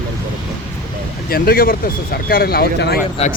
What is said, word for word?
ಜನರಿಗೆ ಬರ್ತದೆ ಸರ್, ಸರ್ಕಾರ ಎಲ್ಲ ಅವ್ರು ಚೆನ್ನಾಗಿ